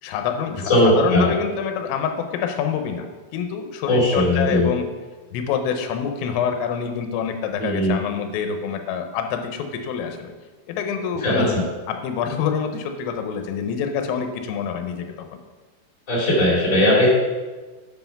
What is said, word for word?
সাধারণ সা সাধারণভাবে চমৎকার! কিন্তু আমি এটা আমার পক্ষে এটা সম্ভবই না। কিন্তু অবশ্যই, শরীরচর্চা জি। এবং বিপদের সম্মুখীন হওয়ার কারণেই কিন্তু অনেকটা দেখা গেছে হুম। আমার মধ্যে এরকম একটা আধ্যাত্মিক শক্তি চলে আসে ভাই। এটা কিন্তু মানে আচ্ছা। আপনি বরাবরের মতোই সত্যি কথা বলেছেন যে নিজের কাছে অনেক কিছু মনে হয় নিজেকে তখন। আ সেটাই, সেটাই। আপনি